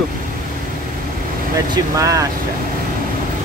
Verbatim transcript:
Mete marcha.